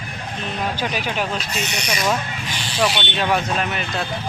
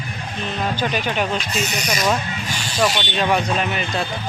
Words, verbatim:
छोट्या छोट्या गोष्टी इथे सर्व चौपाटीच्या बाजूला मिळतात.